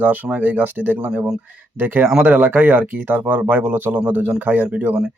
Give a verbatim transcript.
যাওয়ার সময় এই গাছটি দেখলাম এবং দেখে আমাদের এলাকায় আর কি। তারপর ভাই বলল চলো আমরা দুজন খাই আর ভিডিও বানাই।